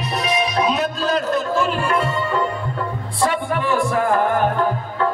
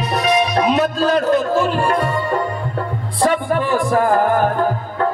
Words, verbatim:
मत लड़ो तुम सबको साथ।